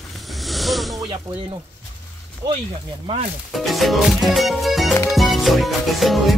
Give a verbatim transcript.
Solo no voy a poder, no. Oiga, mi hermano. Soy